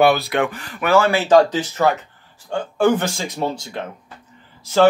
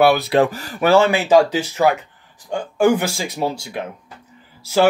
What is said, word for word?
hours ago when I made that diss track uh, over six months ago. So